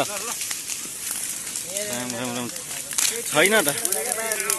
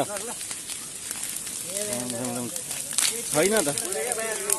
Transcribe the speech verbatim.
छैन त